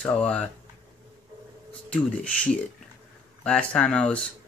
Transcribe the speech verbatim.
So, uh, let's do this shit. Last time I was